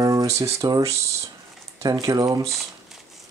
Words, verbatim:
resistors, ten kilo ohms.